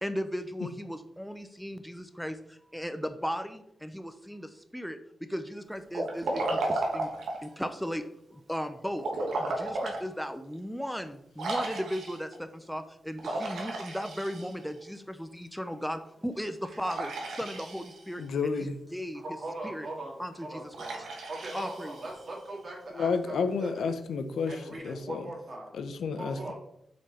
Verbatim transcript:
individual. He was only seeing Jesus Christ and the body, and he was seeing the spirit, because Jesus Christ is, is, is encapsulate um, both. Jesus Christ is that one, one individual that Stephen saw, and he knew from that very moment that Jesus Christ was the eternal God, who is the Father, Son, and the Holy Spirit, Joey. And he gave his spirit onto Jesus Christ. Okay, all praise. Let's, let's go back to I, I want to ask him a question. That's all. I just want to ask him.